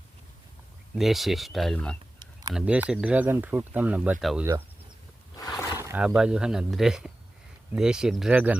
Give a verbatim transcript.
દેશી સ્ટાઇલમાં. અને દેશી ડ્રેગન ફ્રૂટ તમને બતાવું. જો આ બાજુ છે ને દેશી ડ્રેગન